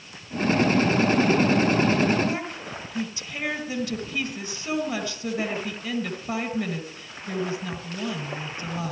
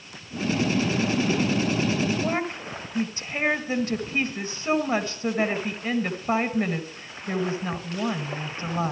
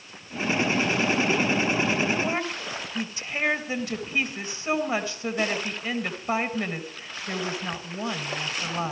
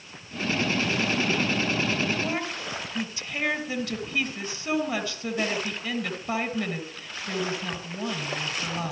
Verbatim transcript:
What? He tears them to pieces so much so that at the end of five minutes there was not one left alive.